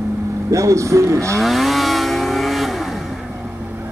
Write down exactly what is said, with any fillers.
That was foolish.